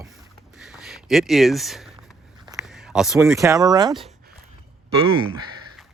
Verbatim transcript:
It is, I'll swing the camera around. Boom.